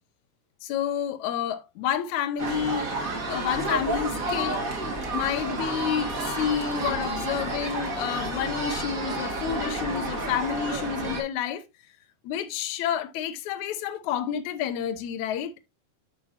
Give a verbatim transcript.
So uh, one family uh, one family's kid might be seeing or observing uh, money issues or food issues or family issues in their life, which uh, takes away some cognitive energy, right?